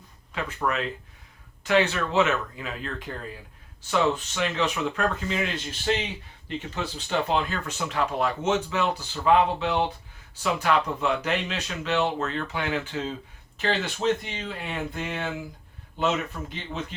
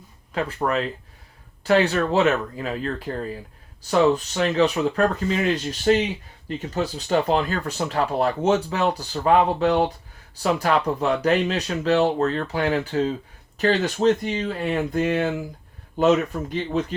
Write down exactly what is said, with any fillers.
pepper spray, taser, whatever, you know, you're carrying. So same goes for the prepper community. As you see, you can put some stuff on here for some type of like woods belt, a survival belt, some type of uh, day mission belt where you're planning to carry this with you and then load it from get with gear.